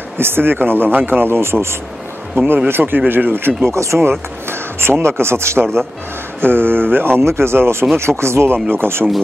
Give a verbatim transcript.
İstediği kanaldan, hangi kanalda olursa olsun. Bunları bile çok iyi beceriyorduk. Çünkü lokasyon olarak son dakika satışlarda e, ve anlık rezervasyonları çok hızlı olan bir lokasyon burası.